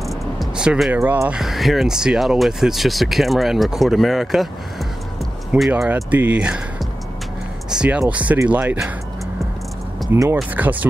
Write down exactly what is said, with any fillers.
Surveyor Ra here in Seattle with It's Just a Camera and Record America. We are at the Seattle City Light North Customer